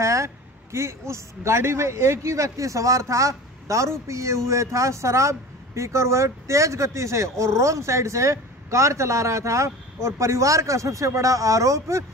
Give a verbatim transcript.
है कि उस गाड़ी में एक ही व्यक्ति सवार था, दारू पिए हुए था, शराब पीकर वह तेज गति से और रॉन्ग साइड से कार चला रहा था। और परिवार का सबसे बड़ा आरोप